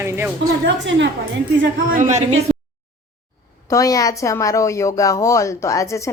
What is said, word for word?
તો અહીંયા છે અમારો યોગા હોલ. તો આજે છે